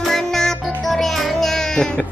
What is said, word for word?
Mana tutorialnya?